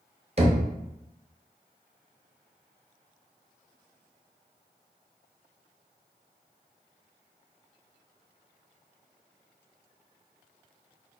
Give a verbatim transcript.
(no speech)